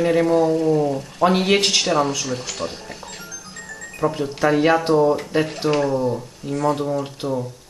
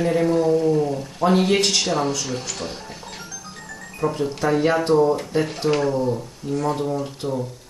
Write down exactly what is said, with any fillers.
Prenderemo ogni dieci ci daranno solo il custode, ecco, proprio tagliato, detto in modo molto